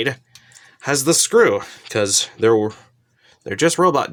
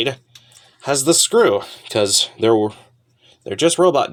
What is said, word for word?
has the screw, because they're they're just robot